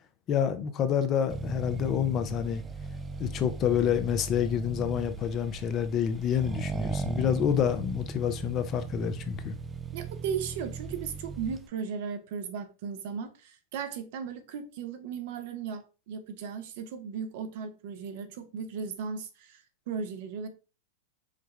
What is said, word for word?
Ya bu kadar da herhalde olmaz hani e, çok da böyle mesleğe girdiğim zaman yapacağım şeyler değil diye mi düşünüyorsun? Biraz o da motivasyonda fark eder çünkü. Ya o değişiyor çünkü biz çok büyük projeler yapıyoruz baktığın zaman. Gerçekten böyle kırk yıllık mimarların yap, yapacağı işte çok büyük otel projeleri, çok büyük rezidans projeleri